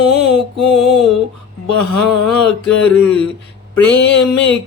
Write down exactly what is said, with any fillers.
को बहा कर प्रेम